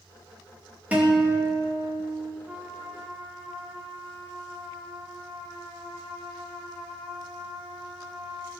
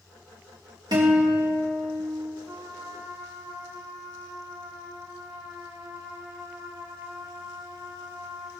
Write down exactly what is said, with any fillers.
(no speech)